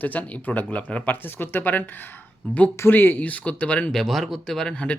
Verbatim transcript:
চান এই প্রোডাক্টগুলো আপনারা পারচেস করতে পারেন, বুকফুলি ইউজ করতে পারেন, ব্যবহার করতে পারেন। হান্ড্রেড